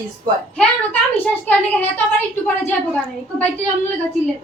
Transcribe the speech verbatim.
square হ্যাঁ না কামি শেষ করে নাকি হ্যাঁ তো আবার একটু পরে যাবো গানে তো বাইতে জানলে গাছিলে